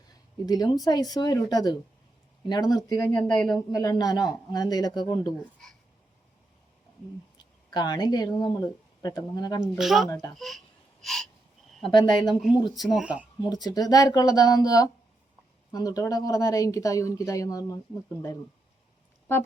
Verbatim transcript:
ഇതിലും സൈസ് വരും കേട്ടോ അത്. പിന്നെ അവിടെ നിർത്തി കഴിഞ്ഞാൽ എന്തായാലും വല്ല എണ്ണാനോ അങ്ങനെ എന്തെങ്കിലുമൊക്കെ കൊണ്ടുപോകും. കാണില്ലായിരുന്നു നമ്മൾ, പെട്ടെന്ന് ഇങ്ങനെ കണ്ടതാണ് കേട്ടോ. അപ്പം എന്തായാലും നമുക്ക് മുറിച്ച് നോക്കാം. മുറിച്ചിട്ട് ഇതാർക്കുള്ളതാ നന്ദുവാ? നന്ദുട്ട് ഇവിടെ കുറേ നേരം എനിക്ക് തായോ എനിക്ക് തായോ എന്ന് പറഞ്ഞ് നിൽക്കുന്നുണ്ടായിരുന്നു.